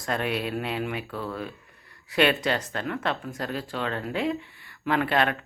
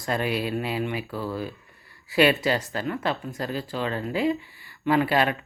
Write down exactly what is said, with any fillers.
సరే నేను మీకు షేర్ చేస్తాను, తప్పనిసరిగా చూడండి. మన క్యారెట్